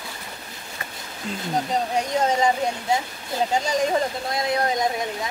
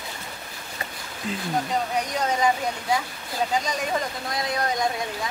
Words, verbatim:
Lo que ella iba a ver la realidad. Que la Carla le dijo lo que no era iba a ver la realidad.